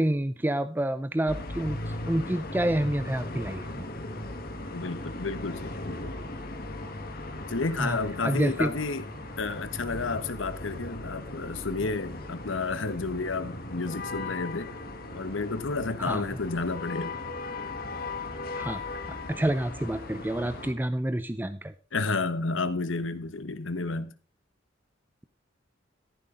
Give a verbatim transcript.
नहीं कि आप अ, मतलब आपकी उनकी उनकी क्या अहमियत है आपकी लाइफ में? बिल्कुल, बिल्कुल सही। चलिए, खा हाँ, अब काफी जैसे काफी अ, अच्छा लगा आपसे बात करके। आप अ, सुनिए अपना जो भी आप म्यूजिक सुन रहे थे, और मेरे को थोड़ा सा काम है हाँ, तो जाना पड़ेगा। हाँ, अच्छा लगा आपसे बात करके और आपके गानों में रुचि जानकर। हाँ, आप मुझे भी मुझे भी धन्यवाद।